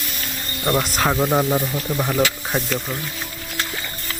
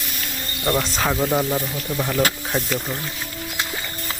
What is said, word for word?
আবার ছাগল আল্লাহর রহমতে ভালো খাদ্য খাবে।